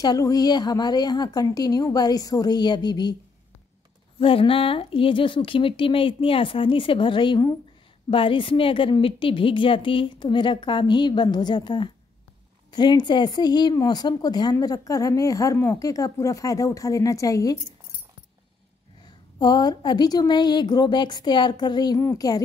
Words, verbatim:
चालू हुई है। हमारे यहाँ कंटिन्यू बारिश हो रही है अभी भी, वरना ये जो सूखी मिट्टी मैं इतनी आसानी से भर रही हूँ, बारिश में अगर मिट्टी भीग जाती तो मेरा काम ही बंद हो जाता। फ्रेंड्स, ऐसे ही मौसम को ध्यान में रखकर हमें हर मौके का पूरा फ़ायदा उठा लेना चाहिए। और अभी जो मैं ये ग्रो बैग्स तैयार कर रही हूँ, कैरी